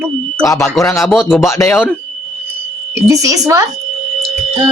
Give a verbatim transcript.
Ah, bago nang abot, guba na yun. This is what?